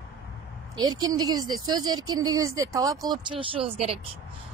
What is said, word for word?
Эркиндигибизди, сөз эркиндигибизди талап кылып чыгышыбыз керек.